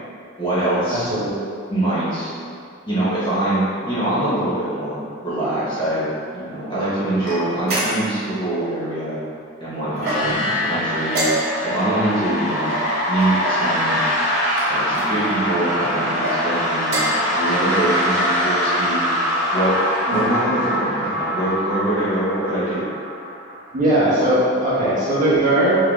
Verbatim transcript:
what else might you know, if I'm you know, I'm a little bit more relaxed. I I like to enjoy I'm from a s rural area in one part of the country. If I'm going to, you know, meet some, uh, some good people that I'm interested in, I'm gonna go and see what what am I looking for? Where where would I go? What would I do? Yeah, so okay, so the GERD